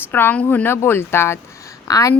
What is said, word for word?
Strong होणं बोलतात. आणि